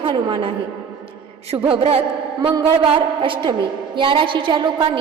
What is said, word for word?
हनुमान आहे. शुभव्रत मंगळवार अष्टमी. या राशीच्या लोकांनी